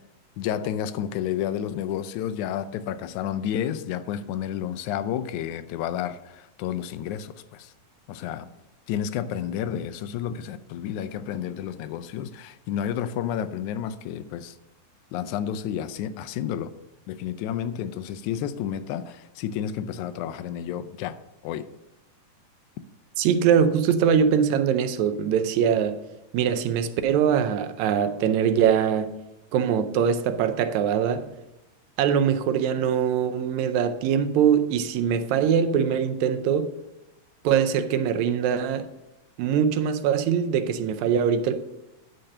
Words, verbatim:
ya tengas como que la idea de los negocios, ya te fracasaron diez, ya puedes poner el onceavo que te va a dar todos los ingresos, pues. O sea, tienes que aprender de eso, eso es lo que se te olvida, hay que aprender de los negocios y no hay otra forma de aprender más que pues lanzándose y haci- haciéndolo, definitivamente. Entonces, si esa es tu meta, sí tienes que empezar a trabajar en ello ya, hoy. Sí, claro, justo estaba yo pensando en eso. Decía, mira, si me espero a, a tener ya como toda esta parte acabada, a lo mejor ya no me da tiempo y si me falla el primer intento, puede ser que me rinda mucho más fácil de que si me falla ahorita